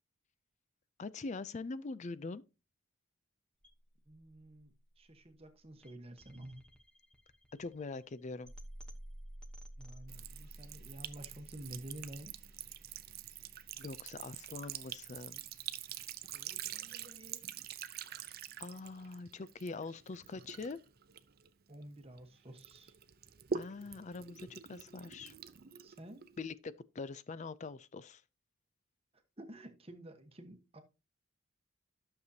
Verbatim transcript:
Atiye sen ne burcuydun? Hmm, şaşıracaksın söylersem ama. Aa, çok merak ediyorum. Yani bizim seninle iyi anlaşmamızın nedeni ne? Yoksa aslan mısın? Evet, vallahi. Aa, çok iyi. Ağustos kaçı? on bir Ağustos. Aa, aramızda çok az var. Sen? Birlikte kutlarız. Ben altı Ağustos. Kim de kim? A-